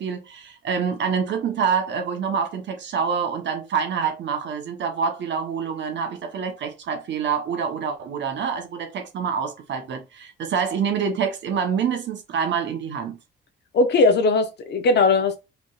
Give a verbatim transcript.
Beispiel ähm, an den dritten Tag, äh, wo ich nochmal auf den Text schaue und dann Feinheiten mache, sind da Wortwiederholungen, habe ich da vielleicht Rechtschreibfehler oder, oder, oder, ne? Also wo der Text nochmal ausgefeilt wird. Das heißt, ich nehme den Text immer mindestens dreimal in die Hand. Okay, also du hast, genau, du hast